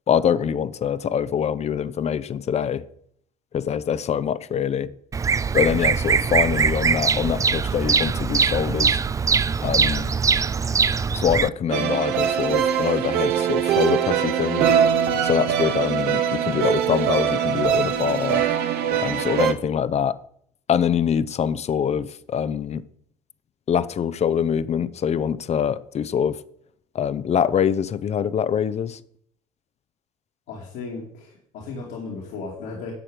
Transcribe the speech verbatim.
but I don't really want to to overwhelm you with information today because there's there's so much really. But then yeah, sort of finally on that on that push day, you want to do shoulders. Um, so I recommend either sort of an overhead sort of shoulder pressy thing. So that's with um, you can do that with dumbbells, you can do that with a bar, um, sort of anything like that. And then you need some sort of um, lateral shoulder movement. So you want to do sort of um, lat raises. Have you heard of lat raises? I think I think I've done them before. They're, they're